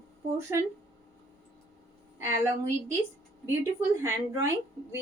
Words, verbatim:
portion along with this beautiful hand drawing with